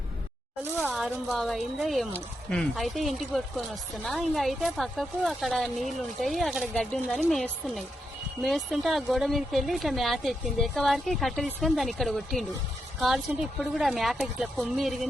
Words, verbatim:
ఆరు బావైందో ఏమో అయితే ఇంటికి కొట్టుకొని వస్తున్నా. ఇంకా అయితే పక్కకు అక్కడ నీళ్లు ఉంటాయి, అక్కడ గడ్డి ఉందని మేస్తున్నాయి. మేస్తుంటే ఆ గోడ మీదకి వెళ్ళి ఇట్లా మేత ఎక్కింది. ఎక్కవారికి కట్ట తీసుకొని దాన్ని ఇక్కడ కొట్టిండు. కాల్చుంటే ఇప్పుడు కూడా మేక ఇట్లా కొమ్మి ఇరిగింది.